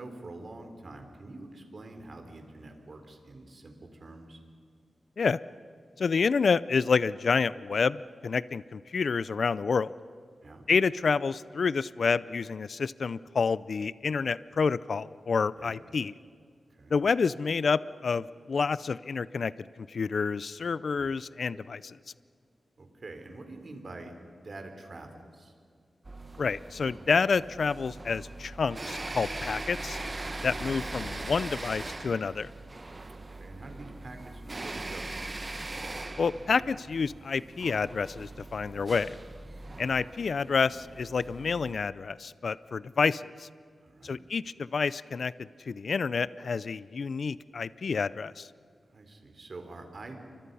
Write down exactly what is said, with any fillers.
So for a long time, can you explain how the internet works in simple terms? Yeah. So the internet is like a giant web connecting computers around the world. Yeah. Data travels through this web using a system called the Internet Protocol, or I P. The Okay. web is made up of lots of interconnected computers, servers, and devices. Okay. And what do you mean by data travels? Right. So data travels as chunks called packets that move from one device to another. Okay. And how do these packets know where to go? Well, packets use I P addresses to find their way. An I P address is like a mailing address, but for devices. All So right. each device connected to the internet has a unique I P address. I see. So are I